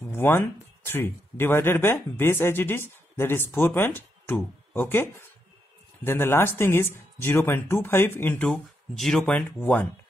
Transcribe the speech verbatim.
one three divided by base as it is, that is four point two. Okay, then the last thing is zero point two five into zero point one.